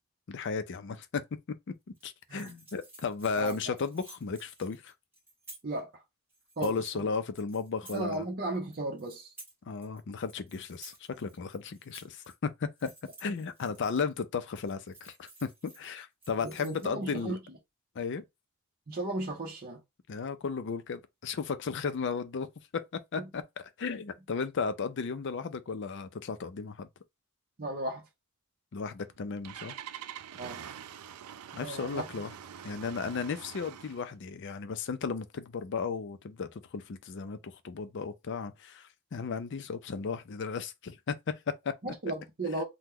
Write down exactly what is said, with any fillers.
دي حياتي عامةً. طب آه، مش آه. هتطبخ؟ مالكش في الطبيخ لا خالص، خالص. ولا وقفة المطبخ بس انا ولا؟ ممكن اعمل فطار بس. اه، ما دخلتش الجيش لسه، شكلك ما دخلتش الجيش لسه. انا اتعلمت الطبخ في العساكر. طب بس ان هتحب شاء الله تقضي مش ال... هخش، ايه؟ ان شاء الله مش هخش يعني. يا كله بيقول كده، اشوفك في الخدمة والدوب. طب انت هتقضي اليوم ده لوحدك ولا هتطلع تقضيه مع حد؟ لا لوحدي. لوحدك تماما صح؟ اه. نفسي اقول لك لوحدي. يعني انا انا نفسي اقضي لوحدي يعني، بس انت لما بتكبر بقى وتبدأ تدخل في التزامات وخطوبات بقى وبتاع، انا ما عنديش اوبشن لوحدي ده بس. ماشي لو لو